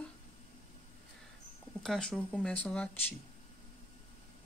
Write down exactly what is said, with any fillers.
o cachorro começa a latir.